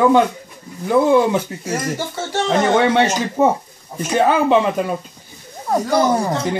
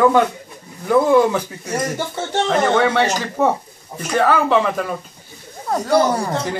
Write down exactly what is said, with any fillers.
לא מספיק לי את זה. אני רואה מה יש לי פה. יש לי ארבע מתנות.